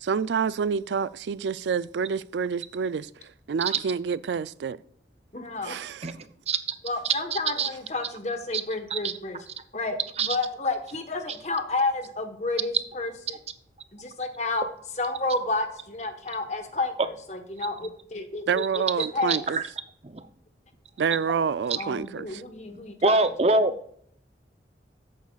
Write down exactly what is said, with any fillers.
Sometimes when he talks, he just says British, British, British, and I can't get past that. No. Well, sometimes when he talks, he does say British, British, British, right? But, like, he doesn't count as a British person. Just like how some robots do not count as clankers. Like, you know. It, it, They're it, all clankers. They're all clankers. Well, well,